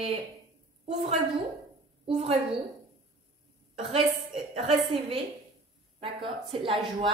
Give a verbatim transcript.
Et ouvrez-vous, ouvrez-vous, recevez, d'accord, c'est la joie.